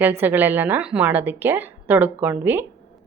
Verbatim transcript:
ಕೆಲಸಗಳೆಲ್ಲನ ಮಾಡೋದಕ್ಕೆ ತೊಡಕೊಂಡ್ವಿ.